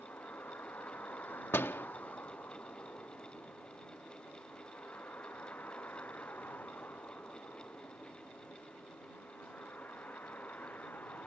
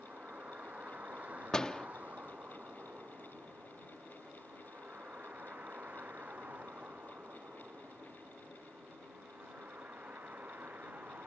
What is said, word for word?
(no speech)